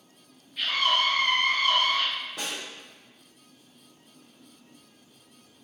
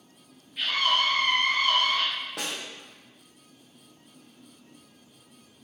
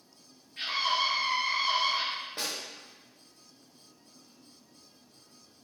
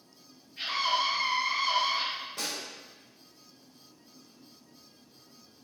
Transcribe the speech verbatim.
(no speech)